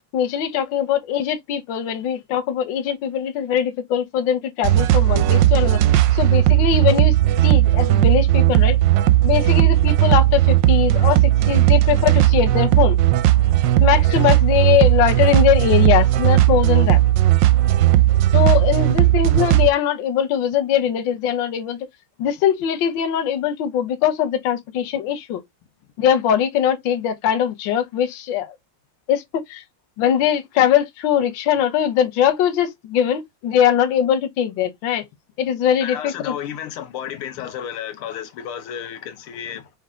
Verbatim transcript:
Majorly talking about aged people, when we talk about aged people, it is very difficult for them to travel from one place to another. So basically, when you see as village people, right? Basically, the people after fifties or sixties, they prefer to stay at their home. Max to max, they loiter in their areas, not more than that. So in these things now they are not able to visit their relatives, they are not able to distant relatives, they are not able to go because of the transportation issue. Their body cannot take that kind of jerk which uh, is when they travel through rickshaw and auto, the jerk which is given, they are not able to take that, right? It is very And also, difficult. though, even some body pains also will uh, causes because uh, you can see.